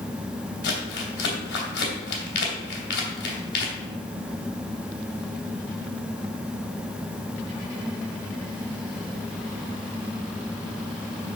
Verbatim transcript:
(no speech)